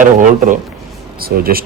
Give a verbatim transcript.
ಹೊರಟರು. So just